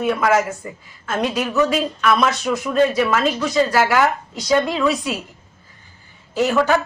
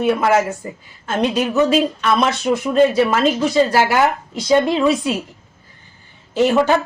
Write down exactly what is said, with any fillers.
মারা গেছে। আমি দীর্ঘদিন আমার শ্বশুরের যে মানিক ঘোষের জায়গা হিসাবেই রইছি, এই হঠাৎ